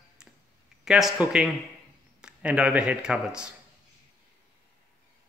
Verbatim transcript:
gas cooking and overhead cupboards.